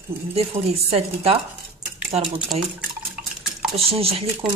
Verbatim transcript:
نضيفوا ليه السدنه تربط بيض باش ينجح لكم